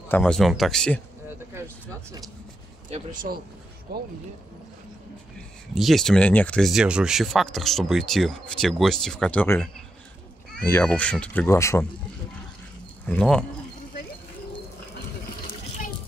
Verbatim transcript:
Там возьмем такси. Такая же ситуация. Я пришел в школу, где... Есть у меня некоторый сдерживающий фактор, чтобы идти в те гости, в которые я, в общем-то, приглашен. Но